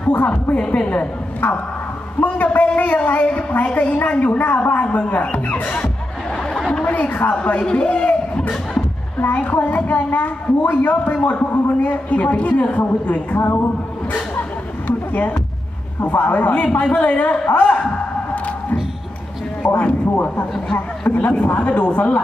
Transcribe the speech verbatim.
ผู้ขับไม่เห็นเป็นเลยอ้าวมึงจะเป็นได้ยังไงจะไผ่กับอีนั่นอยู่หน้าบ้านมึงอ่ะมึงไม่ได้ขับไปพี่หลายคนเหลือเกินนะโอ้ยเยอะไปหมดพวกคุณคนนี้กี่คนที่เลือกเขาคนอื่นเขาพูดเยอะกูฝากไว้ก่อนรีบไปเพื่อเลยนะเออโอ้ยชั่วรับสารกระดูกสันหลัง